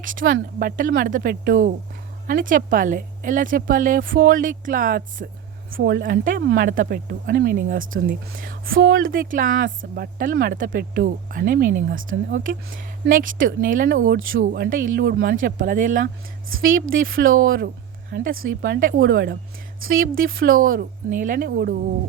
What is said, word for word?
Next one బట్టలు మడత పెట్టు అని చెప్పాలి. ఎలా చెప్పాలి? Fold the clothes. ఫోల్డ్ అంటే మడత పెట్టు అని మీనింగ్ వస్తుంది. ఫోల్డ్ ది క్లాత్స్ బట్టలు మడత పెట్టు అనే మీనింగ్ వస్తుంది. ఓకే, నెక్స్ట్ నేలను ఊడ్చు అంటే ఇల్లు ఊడమని చెప్పాలి. అది ఎలా? స్వీప్ ది ఫ్లోర్ అంటే స్వీప్ అంటే ఊడవడం. స్వీప్ ది ఫ్లోర్ నేలని ఊడువు